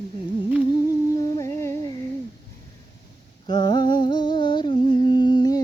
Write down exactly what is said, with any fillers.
കാരുണ്യമേ